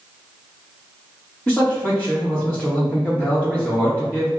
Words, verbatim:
Such fiction was mistolen and compelled the resort to give